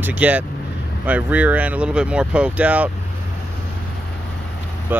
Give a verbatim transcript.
to get my rear end a little bit more poked out.